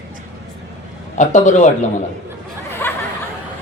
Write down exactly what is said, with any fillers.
आत्ता बरं वाटलं मला.